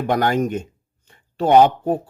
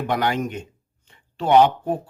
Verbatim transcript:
बनाएंगे तो आपको